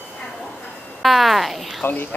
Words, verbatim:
ใช่ตรงนี้